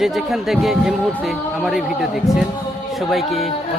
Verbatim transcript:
যে যেখান থেকে এই মুহূর্তে আমার এই ভিডিও দেখছেন সবাইকে